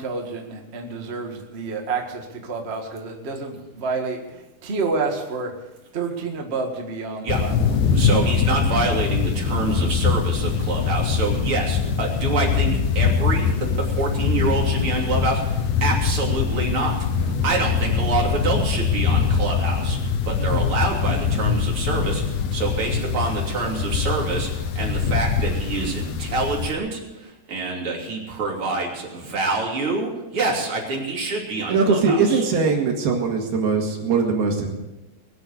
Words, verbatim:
intelligent and deserves the uh, access to Clubhouse because it doesn't violate T O S for thirteen above to be on. Yeah, so he's not violating the terms of service of Clubhouse. So yes, uh, do I think every fourteen-year-old should be on Clubhouse? Absolutely not. I don't think a lot of adults should be on Clubhouse, but they're allowed by the terms of service. So based upon the terms of service and the fact that he is intelligent and uh, he provides value, yes, I think he should be on Clubhouse. Uncle Steve, isn't saying that someone is the most, one of the most